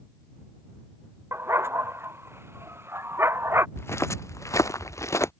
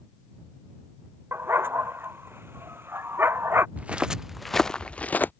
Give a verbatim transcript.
(no speech)